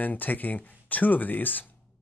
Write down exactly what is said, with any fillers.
And taking two of these